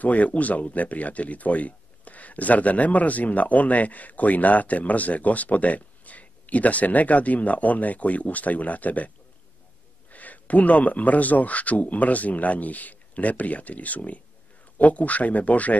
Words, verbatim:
tvoje uzalud, neprijatelji tvoji. Zar da ne mrzim na one koji na te mrze, Gospode, i da se ne gadim na one koji ustaju na tebe? Punom mrzošću mrzim na njih, neprijatelji su mi. Okušaj me, Bože,